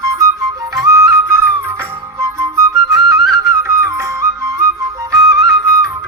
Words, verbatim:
(no speech)